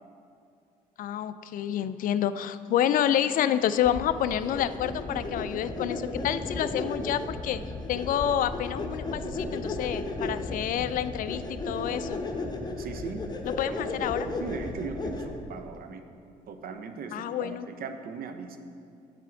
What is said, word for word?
Ah, ok, entiendo. Bueno, Leisan, entonces vamos a ponernos de acuerdo para que me ayudes con eso. ¿Qué tal si lo hacemos ya? Porque tengo apenas un espacito, entonces, para hacer la entrevista y todo eso. Sí, sí. ¿Lo podemos hacer ahora? Sí, de hecho yo estoy desocupado ahora mismo. Totalmente Ah, desocupado. bueno. Así que tú me avisas.